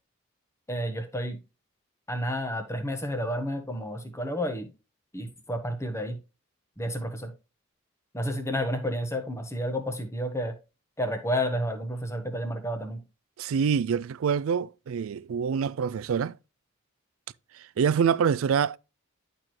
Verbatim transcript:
Eh, yo estoy a nada, a tres meses de graduarme como psicólogo y, y fue a partir de ahí, de ese profesor. No sé si tienes alguna experiencia como así, algo positivo que, que recuerdes o algún profesor que te haya marcado también. Sí, yo recuerdo, eh, hubo una profesora, ella fue una profesora